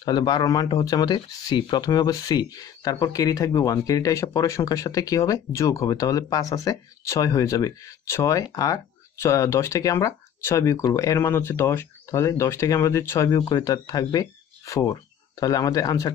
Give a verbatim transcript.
তাহলে বারোর মানটা হচ্ছে আমাদের সি, প্রথমে হবে সি, তারপর ক্যারি থাকবে ওয়ান, ক্যারিটা এসব পরের সংখ্যার সাথে কি হবে যোগ হবে, তাহলে পাঁচ আছে ছয় হয়ে যাবে, ছয় আর দশ থেকে আমরা ছয় বিয়োগ করবো, এর মান হচ্ছে দশ, তাহলে দশ থেকে আমরা যদি ছয় বিয়োগ করি তার থাকবে ফোর, তাহলে আমাদের আনসার